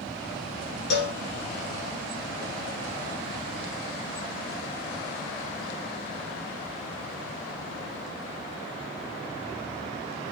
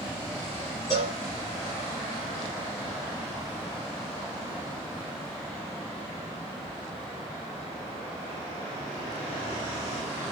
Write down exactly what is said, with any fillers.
(no speech)